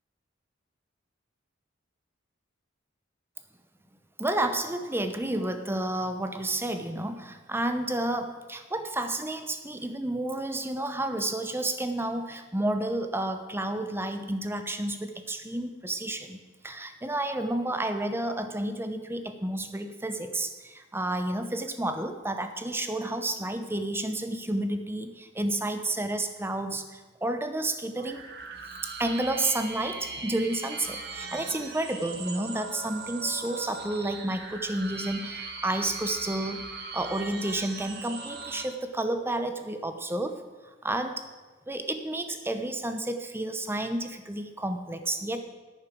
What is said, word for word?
Well, absolutely agree with uh, what you said, you know. And uh, what fascinates me even more is, you know, how researchers can now model uh, cloud like interactions with extreme precision. You know, I remember I read a, a twenty twenty-three atmospheric physics, uh, you know, physics model that actually showed how slight variations in humidity inside cirrus clouds alter the scattering angle of sunlight during sunset. And it's incredible, you know, that something so subtle like micro changes in ice crystal uh, orientation can completely shift the color palette we observe. And we- it makes every sunset feel scientifically complex, yet